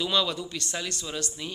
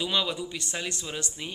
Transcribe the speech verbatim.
વધુમાં વધુ પિસ્તાલીસ વર્ષની